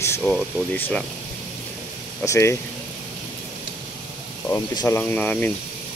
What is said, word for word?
O tulis lang kasi paumpisa lang namin.